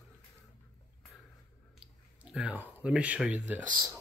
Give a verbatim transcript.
Now, let me show you this.